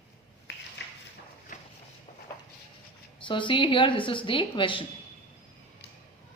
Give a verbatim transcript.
So see here, this is the question.